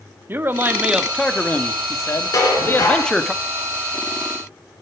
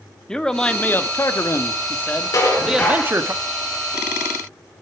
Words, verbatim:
You remind me of Tartarin, he said. The adventure... Tar